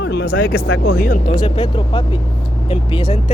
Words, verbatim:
El man sabe que está cogido. Entonces Petro, papi, empieza a entender.